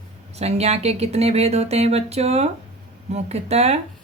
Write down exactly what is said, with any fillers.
संज्ञा के कितने भेद होते हैं बच्चों? मुख्यतः